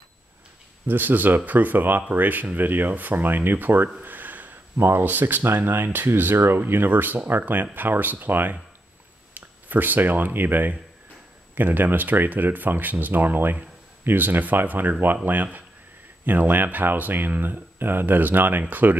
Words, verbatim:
This is a proof of operation video for my Newport Model six nine nine two zero Universal Arc Lamp Power Supply for sale on eBay. I'm going to demonstrate that it functions normally using a five hundred watt lamp in a lamp housing uh, that is not included